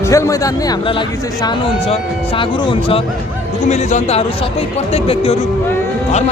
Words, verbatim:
खेल मैदान नै हाम्रा लागि चाहिँ सानो हुन्छ, साँघुरो हुन्छ। रुकुमेली जनताहरू सबै प्रत्येक व्यक्तिहरू घरमा